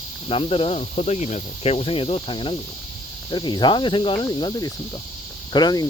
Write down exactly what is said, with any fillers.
남들은 허덕이면서 개고생해도 당연한 거고, 이렇게 이상하게 생각하는 인간들이 있습니다. 그런